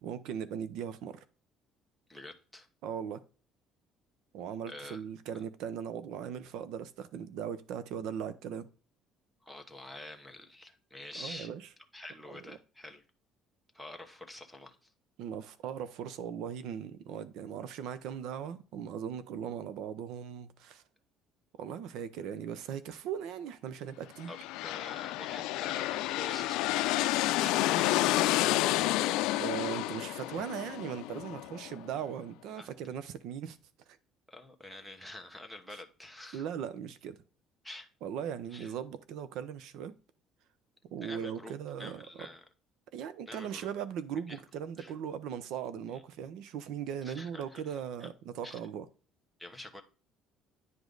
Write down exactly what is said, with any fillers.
ممكن نبقى نديها في مرة. بجد. اه والله. وعملت في آه، الكارني بتاعي ان انا عضو عامل، فاقدر استخدم الدعوة بتاعتي وادلع الكلام. عضو عامل. اه يا ماشي. باشا. طب حلو ده، حلو. في أقرب فرصة طبعا. ما في اقرب فرصة والله نودي، يعني ما اعرفش معايا كام دعوة، هم اظن كلهم على بعضهم. والله ما فاكر يعني، بس هيكفونا يعني، احنا مش هنبقى طب كتير. آه، وانت باصص فين؟ آه، انت مش فتوانا يعني، ما انت لازم هتخش بدعوة، انت فاكر نفسك مين؟ اه يعني أنا البلد. لا لا مش كده. والله يعني ظبط كده وكلم الشباب، نعمل ولو جروب، كده نعمل آه، آه، يعني نعمل نكلم جروب الشباب قبل الجروب رجالة. والكلام ده كله، قبل ما نصعد مم. الموقف يعني، شوف مين جاي منه، ولو كده نتوكل على الله. يا باشا،